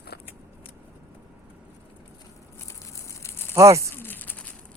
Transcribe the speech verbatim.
Pars.